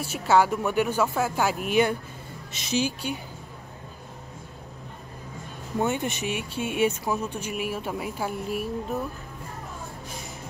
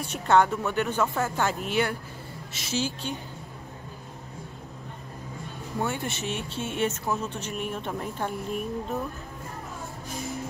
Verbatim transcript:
Esticado, modelos alfaiataria, chique, muito chique. E esse conjunto de linho também tá lindo.